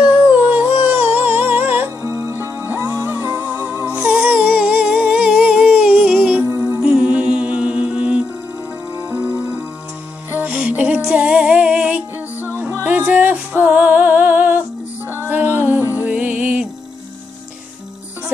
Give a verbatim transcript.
Every day is a fall.